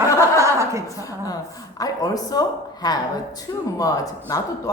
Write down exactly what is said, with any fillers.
괜찮아. I also have too much. 나도 또